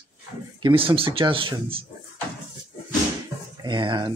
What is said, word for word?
Give me some suggestions. And